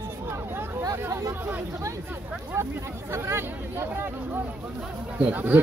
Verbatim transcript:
Так,